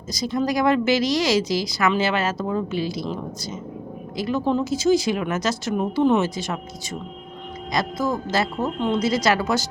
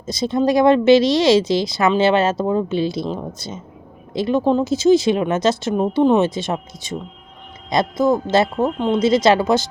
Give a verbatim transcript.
সেখান থেকে আবার বেরিয়ে এই যে সামনে আবার এত বড় বিল্ডিং হয়েছে। এগুলো কোনো কিছুই ছিল না, জাস্ট নতুন হয়েছে সব কিছু। এত দেখো মন্দিরের চারপাশ